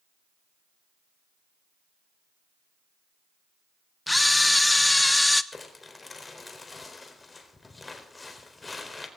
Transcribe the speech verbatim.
(no speech)